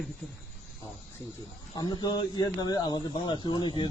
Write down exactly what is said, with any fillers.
আমরা তো ইয়ের নামে আমাদের বাংলাদেশের অনেকে